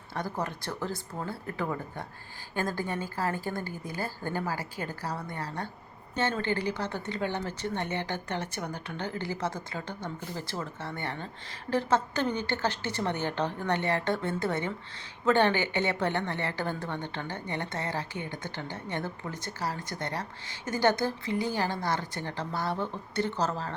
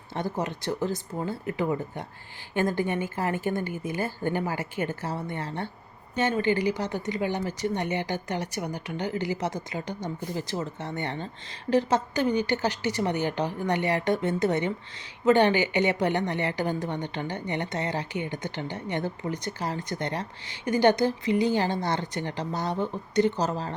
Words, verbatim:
അത് കുറച്ച് ഒരു സ്പൂണ് ഇട്ട് കൊടുക്കുക. എന്നിട്ട് ഞാൻ ഈ കാണിക്കുന്ന രീതിയിൽ ഇതിനെ മടക്കിയെടുക്കാവുന്നതാണ്. ഞാനിവിടെ ഇഡ്ഡലി പാത്രത്തിൽ വെള്ളം വെച്ച് നല്ലതായിട്ട് തിളച്ച് വന്നിട്ടുണ്ട്. ഇഡ്ഡലി പാത്രത്തിലോട്ട് നമുക്കിത് വെച്ച് കൊടുക്കാവുന്നതാണ്. ഇവിടെ ഒരു പത്ത് മിനിറ്റ് കഷ്ടിച്ച് മതി കേട്ടോ, ഇത് നല്ലതായിട്ട് വെന്ത് വരും. ഇവിടെ ഇലയപ്പം എല്ലാം നല്ലതായിട്ട് വെന്ത് വന്നിട്ടുണ്ട്. ഞാൻ തയ്യാറാക്കി എടുത്തിട്ടുണ്ട്. ഞാനത് പൊളിച്ച് കാണിച്ച് തരാം. ഇതിൻ്റെ അകത്ത് ഫില്ലിംഗ് ആണ് നിറച്ചും കേട്ടോ, മാവ് ഒത്തിരി കുറവാണ്.